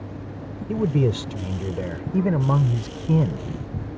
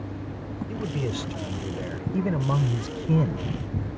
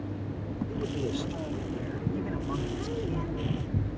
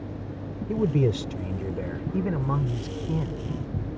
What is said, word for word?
He would be a stranger there, even among his kin.